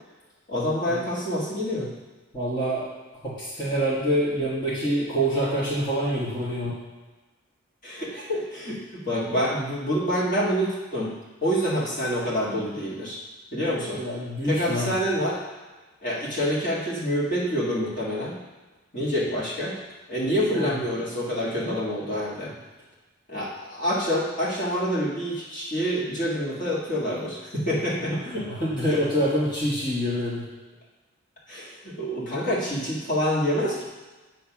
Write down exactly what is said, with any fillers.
Adam bayağı kaslı maslı geliyor. Valla hapiste herhalde yanındaki koğuş arkadaşlarını falan yiyordu Ronino. Bak ben, bu, ben, ben bunu tuttum. O yüzden hapishane o kadar dolu değildir. Biliyor musun? Yani tek hapishanen var. Ya, içerideki herkes müebbet yiyordur muhtemelen. Ne yiyecek başka? E niye fullenmiyor orası o kadar kötü adam olduğu halde? Ya, akşam, akşam arada bir, bir iki kişiye cebimde atıyorlardır. O taraftan çiğ çiğ yiyor. Kanka çiğ çiğ falan yemez ki.